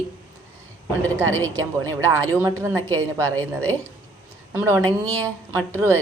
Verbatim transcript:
കൊണ്ടൊരു കറി വയ്ക്കാൻ പോകണേ. ഇവിടെ ആലു മട്ടർ എന്നൊക്കെ അതിന് പറയുന്നത്. നമ്മുടെ ഉണങ്ങിയ മട്ടർ